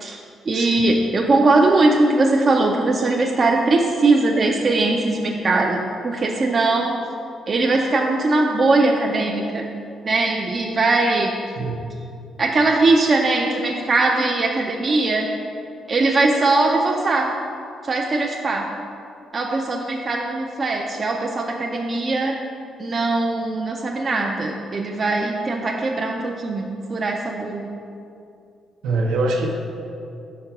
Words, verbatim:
E eu concordo muito com o que você falou. O professor universitário precisa ter experiência de mercado, porque senão ele vai ficar muito na bolha acadêmica, né? E vai aquela rixa, né, entre mercado e academia, ele vai só reforçar, só estereotipar. Ah, o pessoal do mercado não reflete, ah, o pessoal da academia não não sabe nada. Ele vai tentar quebrar um pouquinho, furar essa bolha. É, eu acho que